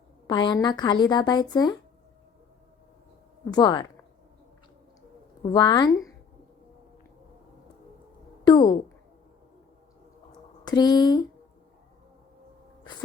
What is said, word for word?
पायांना खाली दाबायचे, वर. One, to, three,